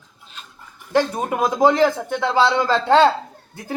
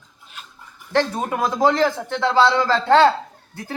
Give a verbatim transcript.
देख झूठ मत बोलिए, सच्चे दरबार में बैठा है। जितनी